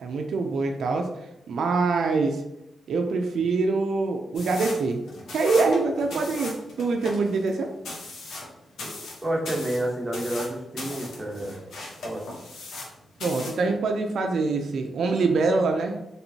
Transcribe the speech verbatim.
É muito bom e tal. Mas eu prefiro os A D C. Que aí a gente até pode. Tu tem muito de D C? Gosto também, assim, da Liga da Justiça. Pronto, então a gente pode fazer esse Homem Libélula, né?